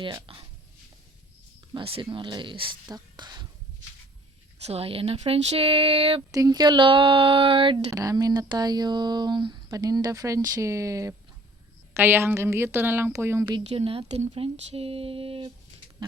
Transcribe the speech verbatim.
kaya basin wala i-stuck. So ayan na friendship. Thank you Lord. Marami na tayong paninda friendship. Kaya hanggang dito na lang po yung video natin friendship.